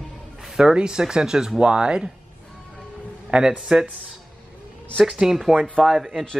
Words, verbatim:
thirty-six inches wide, and it sits sixteen point five inches